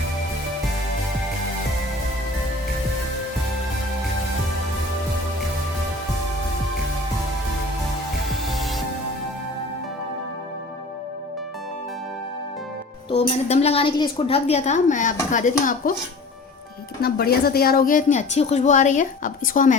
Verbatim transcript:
तो मैंने दम लगाने के लिए इसको ढक दिया था। मैं अब दिखा देती हूँ आपको, कितना बढ़िया सा तैयार हो गया, इतनी अच्छी खुशबू आ रही है। अब इसको हम